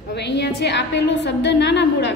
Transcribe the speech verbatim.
હવે અહીંયા છે આપેલો શબ્દ નાના મૂળાક્ષર